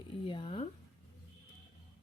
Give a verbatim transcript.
Ja.